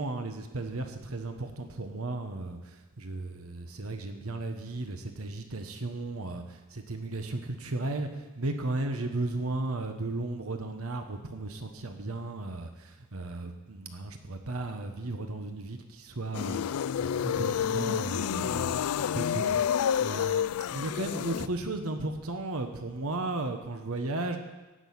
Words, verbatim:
hein, les espaces verts, c'est très important pour moi. Euh, je, c'est vrai que j'aime bien la ville, cette agitation, euh, cette émulation culturelle, mais quand même, j'ai besoin euh, de l'ombre d'un arbre pour me sentir bien. Euh, euh, hein, je ne pourrais pas vivre dans une ville qui soit... Il y a quand même autre chose d'important pour moi quand je voyage.